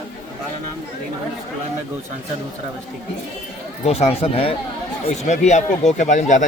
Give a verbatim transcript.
हमारा नाम मैं गौ सांसद हूँ सराबस्ती की। गौ सांसद है, इसमें भी आपको गौ के बारे में ज़्यादा